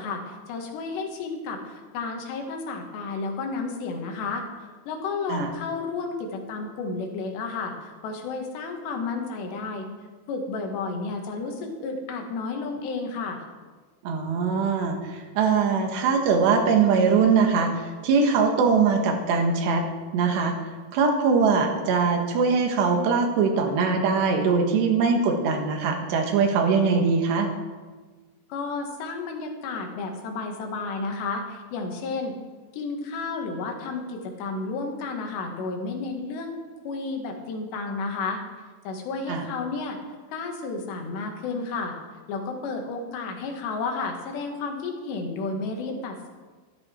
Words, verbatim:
ค่ะจะช่วยให้ชินกับการใช้ภาษากายแล้วก็น้ำเสียงนะคะแล้วก็ลองเข้าค่ะร่วมกิจกรรมกลุ่มเล็กๆอะค่ะก็ช่วยสร้างความมั่นใจได้ฝึกบ่อยๆเนี่ยจะรู้สึกอึดอัดน้อยลงเองค่ะ อ๋อเอ่อถ้าเกิดว่าเป็นวัยรุ่นนะคะที่เขาโตมากับการแชตนะคะครอบครัวจะช่วยให้เขากล้าคุยต่อหน้าได้โดยที่ไม่กดดันน่ะค่ะจะช่วยเขายังไงดีคะก็สร้างบรรยากาศแบบสบายๆนะคะ อย่างเช่นกินข้าวหรือว่าทำกิจกรรมร่วมกันนะคะโดยไม่เน้นเรื่องคุยแบบจริงจังนะคะ จะช่วยให้เขาค่ะเนี่ยกล้าสื่อสารมากขึ้นค่ะ แล้วก็เปิดโอกาสให้เขาอะค่ะแสดงความคิดเห็นโดยไม่รีบตัด